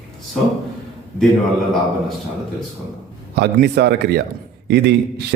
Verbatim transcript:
So దీనివల్ల లాభ నష్టాలు తెలుసుకుందాం. అగ్నిసార క్రియ ఇది